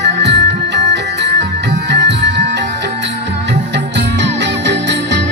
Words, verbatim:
(no speech)